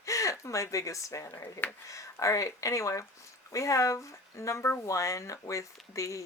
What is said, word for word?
My biggest fan right here. Alright, anyway, we have number one with the